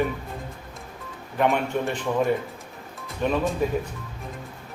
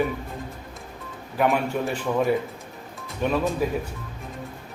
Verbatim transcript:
গ্রামাঞ্চলে শহরে জনগণ দেখেছে।